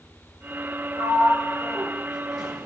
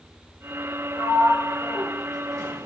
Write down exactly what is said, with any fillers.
(no speech)